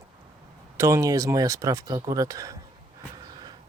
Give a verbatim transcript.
To nie jest moja sprawka akurat.